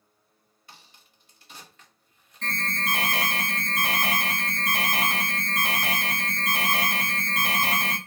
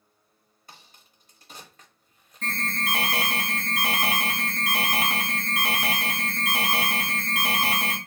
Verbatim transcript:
(no speech)